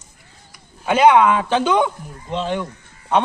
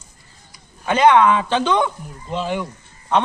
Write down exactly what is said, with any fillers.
અલ્યા ચંદુ આવ્યો